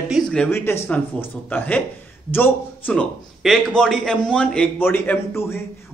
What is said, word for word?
That is gravitational force होता है। जो सुनो, एक बॉडी एम वन एक बॉडी एम टू है,